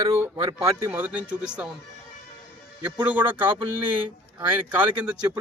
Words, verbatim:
వారి పార్టీ మొదటి నుంచి చూపిస్తూ ఉంది. ఎప్పుడు కూడా కాపుల్ని ఆయన కాలి కింద చెప్పులు